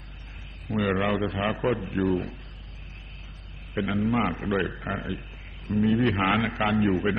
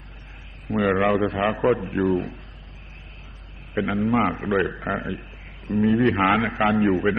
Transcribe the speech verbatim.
เมื่อเราตถาคตอยู่เป็นอันมากโดยมีวิหารการอยู่เป็น